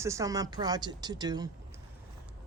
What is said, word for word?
This is on my project to do.